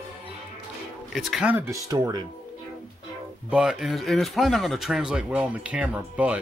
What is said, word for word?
it's kind of distorted. But, and it's, and it's probably not going to translate well on the camera, but